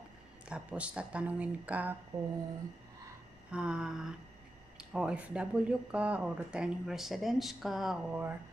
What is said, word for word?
Tapos tatanungin ka kung uh, O F W ka or returning residence ka or